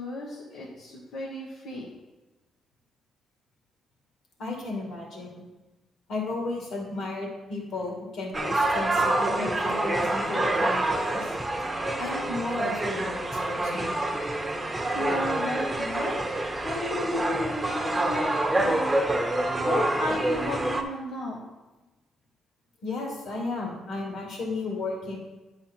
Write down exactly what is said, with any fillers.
because it's very fake. I can imagine. I've always admired people who can convince a different culture into their languages. I'm more of a words person. Um, what do you uh, what are you working on now? Yes, I am. I'm actually working